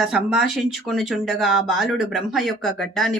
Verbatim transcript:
సంభాషించుకొనుచుండగా బాలుడు బ్రహ్మ యొక్క గడ్డాన్ని